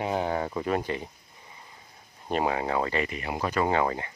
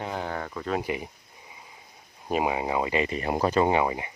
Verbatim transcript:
À, cô chú anh chị, nhưng mà ngồi đây thì không có chỗ ngồi nè,